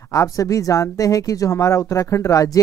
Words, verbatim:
आप सभी जानते हैं कि जो हमारा उत्तराखंड राज्य